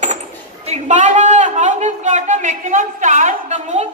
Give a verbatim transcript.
Iqbal, how this got the maximum stars? The most